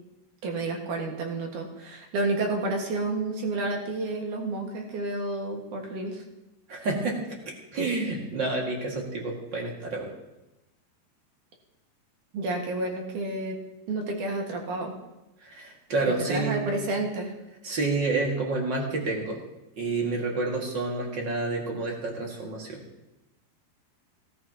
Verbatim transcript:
que me digas cuarenta minutos. La única comparación similar a ti es los monjes que veo por Reels. No, ni que esos tipos pueden estar ahora. Ya, qué bueno que no te quedas atrapado, que Claro, te quedas al sí, presente. sí, es como el mal que tengo. Y mis recuerdos son más que nada de como de esta transformación.